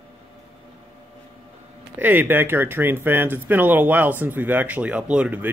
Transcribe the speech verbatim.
Hey, Backyard Terrain fans, it's been a little while since we've actually uploaded a video.